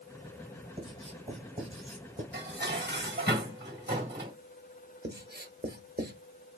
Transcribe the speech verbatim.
(no speech)